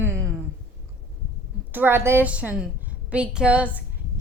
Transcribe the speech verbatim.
tradition, because